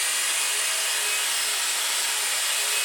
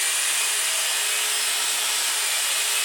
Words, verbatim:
(no speech)